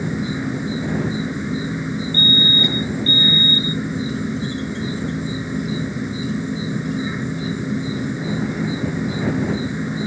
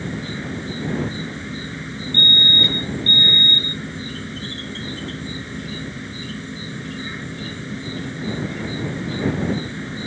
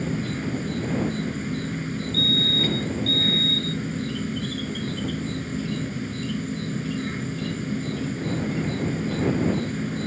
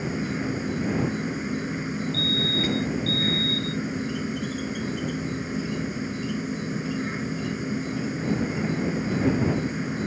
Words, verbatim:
(no speech)